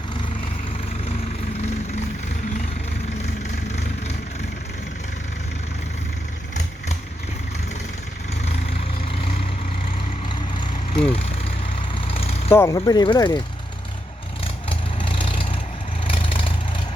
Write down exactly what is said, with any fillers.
อืมต้องขึ้นไปนี่ไปเลยนี่